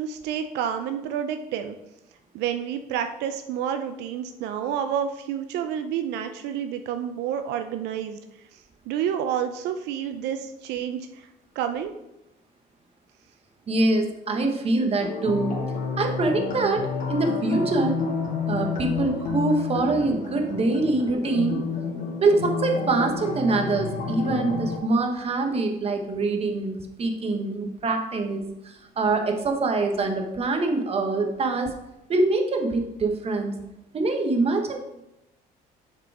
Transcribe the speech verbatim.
stay calm and productive. When we practice small routines now, our future will be naturally become more organized. Do you also feel this change coming? Yes, I feel that too. I predict that in the future, uh, people who follow a good daily routine will succeed faster than others. Even the small habit like reading, speaking, practice, or exercise and planning a task will make a big difference. When I imagine